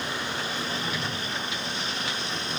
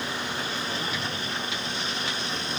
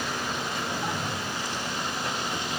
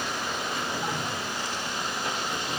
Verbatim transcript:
(no speech)